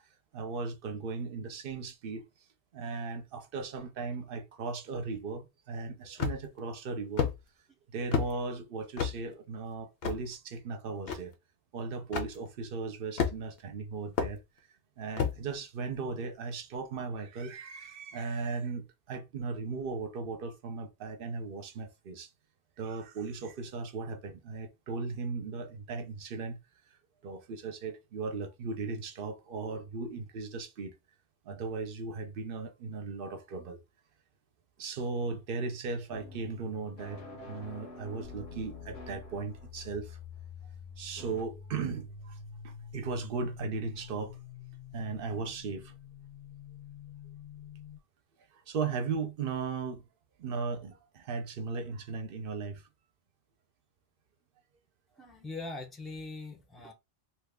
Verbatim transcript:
I was go- going in the same speed, and after some time, I crossed a river. And as soon as I crossed a river, there was what you say, no, police check naka was there. All the police officers were sitting, uh, standing over there, and I just went over there. I stopped my vehicle, and I you know, remove a water bottle from my bag and I wash my face. The police officer asked what happened. I told him the entire incident. The officer said, "You are lucky you didn't stop or you increased the speed. Otherwise, you had been uh, in a lot of trouble." So there itself, I came to know that uh, I was lucky at that point itself. So it was good. I didn't stop, and I was safe. So have you uh, uh, had similar incident in your life? Yeah, actually, uh,